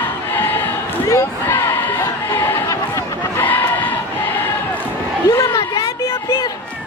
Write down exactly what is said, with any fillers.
You let my dad be up there?